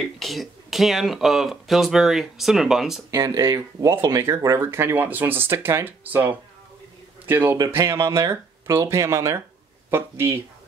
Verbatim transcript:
can of Pillsbury cinnamon buns and a waffle maker, whatever kind you want. This one's a stick kind, so get a little bit of Pam on there. Put a little Pam on there. Put the